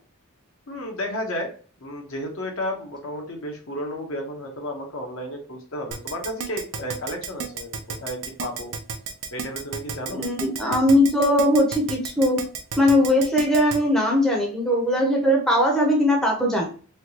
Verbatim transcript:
হুম, দেখা যায়। উম যেহেতু এটা মোটামুটি বেশ পুরনো মুভি এখন হয়তোবা আমাকে অনলাইনে খুঁজতে হবে। তোমার কাছে কি আ কালেকশন আছে নাকি? কোথায় কি পাবো? এই টাইপের তুমি কি জানো? উম, আমি তো হচ্ছে কিছু মানে ওয়েবসাইটে আমি নাম জানি, কিন্তু ওগুলোর ভেতরে পাওয়া যাবে কিনা তা তো জানি না।